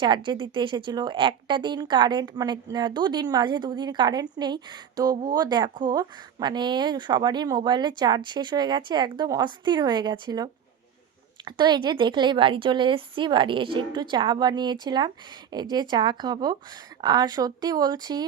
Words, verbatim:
চার্জে দিতে এসেছিলো। একটা দিন কারেন্ট মানে দুদিন মাঝে দুদিন কারেন্ট নেই, তবুও দেখো মানে সবারই মোবাইলে চার্জ শেষ হয়ে গেছে, একদম অস্থির হয়ে গেছিলো। তো এই যে দেখলেই বাড়ি চলে এসেছি, বাড়ি এসে একটু চা বানিয়েছিলাম, এই যে চা খাবো। আর সত্যি বলছি